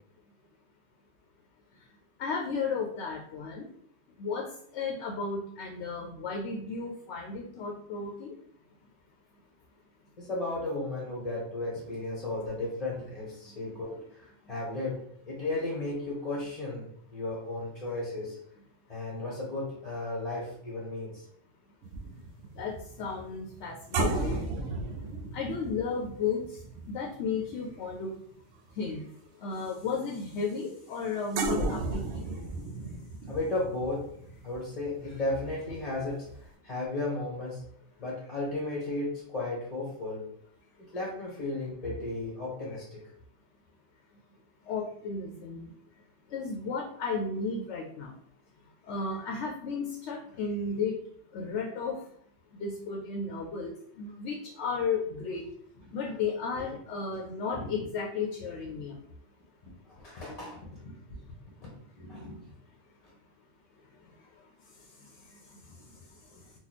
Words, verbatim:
I have heard of that one. What's it about and uh, why did you find it thought provoking? It's about a woman who get to experience all the different lives she could have lived. It really make you question your own choices and what's a good uh, life even means. That sounds fascinating. I do love books that make you ponder things. Uh, was it heavy or uh, more uplifting? A bit of both, I would say. It definitely has its heavier moments, but ultimately it's quite hopeful. It left me feeling pretty optimistic. Optimism is what I need right now. Uh, I have been stuck in the rut of dystopian novels, which are great, but they are uh, not exactly cheering me up.